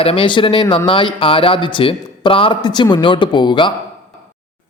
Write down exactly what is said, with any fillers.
പരമേശ്വരനെ നന്നായി ആരാധിച്ച് പ്രാർത്ഥിച്ച് മുന്നോട്ട് പോവുക.